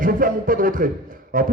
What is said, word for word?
Je vais faire mon pas de retrait. Alors,